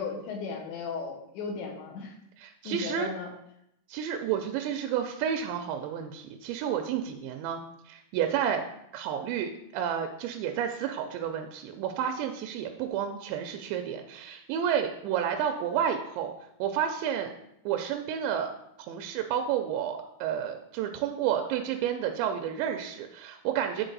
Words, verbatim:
有缺点没有优点吗？你其实，觉得呢？其实我觉得这是个非常好的问题。其实我近几年呢，也在考虑，呃，就是也在思考这个问题。我发现其实也不光全是缺点，因为我来到国外以后，我发现我身边的同事，包括我，呃，就是通过对这边的教育的认识，我感觉